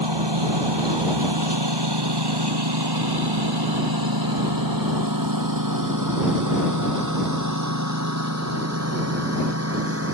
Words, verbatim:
(no speech)